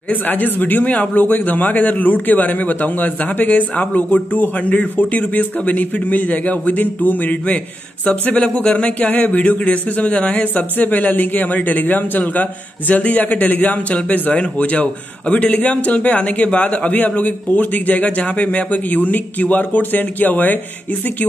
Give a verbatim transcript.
Guys आज इस video में आप लोगों को एक धमाकेदार लूट के बारे में बताऊंगा, जहां पे गाइस आप लोगों को टू हंड्रेड फोर्टी रुपीज का बेनिफिट मिल जाएगा विद इन टू मिनट में। सबसे पहले आपको करना क्या है, वीडियो की डिस्क्रिप्शन में जाना है, सबसे पहला लिंक है हमारे टेलीग्राम चैनल का, जल्दी जाकर टेलीग्राम चैनल पे ज्वाइन हो जाओ। अभी टेलीग्राम चैनल पे आने के बाद अभी आप लोग एक पोस्ट दिख जाएगा जहां पे मैं आपको एक यूनिक क्यूआर कोड सेंड किया हुआ है। इसी